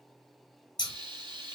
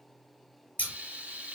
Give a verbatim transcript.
(no speech)